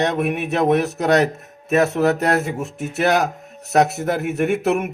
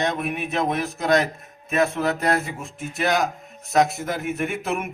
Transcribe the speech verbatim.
या बहिणी ज्या वयस्कर आहेत त्या सुद्धा त्या गोष्टीच्या साक्षीदार ही जरी तरुण